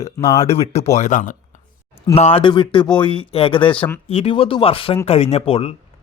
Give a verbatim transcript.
നാട് വിട്ടു പോയതാണ്. നാട് വിട്ടുപോയി ഏകദേശം ഇരുപത് വർഷം കഴിഞ്ഞപ്പോൾ